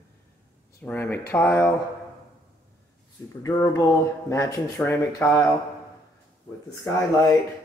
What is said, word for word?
Ceramic tile, super durable, matching ceramic tile with the skylight.